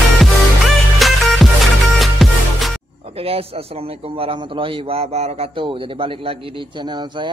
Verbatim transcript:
Oke guys, assalamualaikum warahmatullahi wabarakatuh. Jadi balik lagi di channel saya.